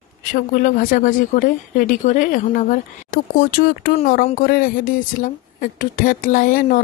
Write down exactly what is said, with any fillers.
সবগুলো ভাজাভাজি করে রেডি করে এখন আবার তো কচু একটু নরম করে রেখে দিয়েছিলাম, একটু থেতলায়ে নরম